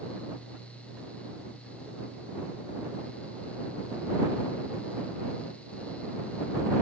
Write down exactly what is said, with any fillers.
(no speech)